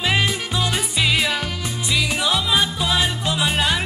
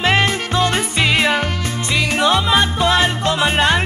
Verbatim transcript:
decía, si no mató al comandante.